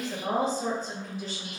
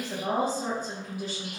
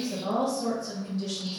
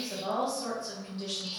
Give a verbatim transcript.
of all sorts of conditions